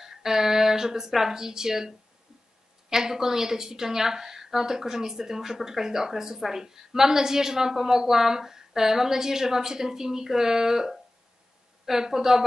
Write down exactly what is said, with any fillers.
żeby sprawdzić, jak wykonuję te ćwiczenia, no tylko że niestety muszę poczekać do okresu ferii. Mam nadzieję, że Wam pomogłam, mam nadzieję, że Wam się ten filmik podoba.